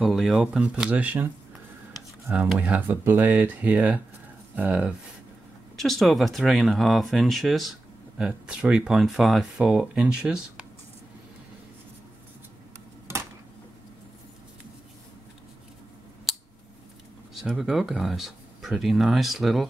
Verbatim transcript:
fully open position. Um, we have a blade here of just over three and a half inches at three point five four inches. So there we go, guys. Pretty nice little